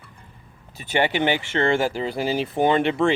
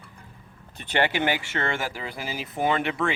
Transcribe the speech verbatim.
to check and make sure that there isn't any foreign debris.